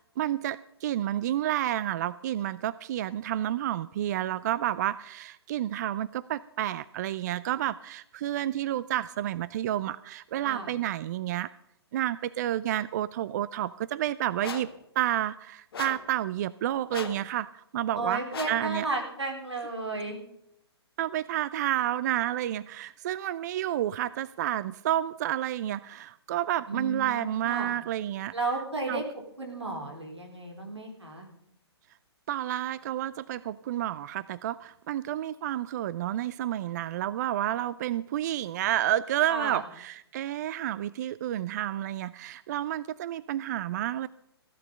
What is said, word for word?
มันจะ กลิ่นมันยิ่งแรงอะ แล้วกลิ่นมันก็เพี้ยน ทำน้ำหอมเพี้ยน แล้วก็แบบว่ากลิ่นเท้ามันก็แปลก ๆ อะไรอย่างเงี้ย ก็แบบเพื่อนที่รู้จักสมัยมัธยมอะ เวลาไปไหน อย่างเงี้ย นางไปเจองานโอทงโอท็อป ก็จะไปแบบว่าหยิบตา ตาเต่าเหยียบโลก อะไรอย่างเงี้ยค่ะ มาบโออกว่า ๊ย เพื่อ"อนา อันเนี้ย" รักจังเลย "เอาไปทาเท้านะ" อะไรอย่างเงี้ย ซึ่งมันไม่อยู่ค่ะ จะสารส้ม จะอะไรอย่างเงี้ย ก็แบบอืม มันแรงคมา่ะ ก อะไรอย่างเงี้ย แล้วเคยเรได้า พบคุณหมอ หรือยังไงบ้างไหมคะ? ตอนแรกก็ว่าจะไปพบคุณหมอค่ะ แต่ก็ มันก็มีความเขินเนาะในสมัยนั้น แล้วแบบว่าเราเป็นผู้หญิงอะ เออ ก็เลคย่แบบ ะ เอ๊ะ หาวิธีอื่นทำ อะไรเงี้ย แล้วมันก็จะมีปัญหามากเลย